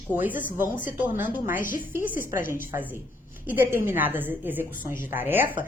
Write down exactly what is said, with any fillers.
coisas vão se tornando mais difíceis para a gente fazer. E determinadas execuções de tarefa